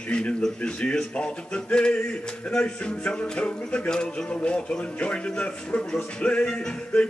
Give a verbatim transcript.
In the busiest part of the day, and I soon fell at home with the girls in the water and joined in their frivolous play. They